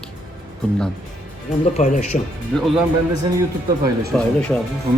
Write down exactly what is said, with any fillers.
bundan. Ben de paylaşacağım. Ve o zaman ben de seni YouTube'da paylaşacağım. Paylaş abi.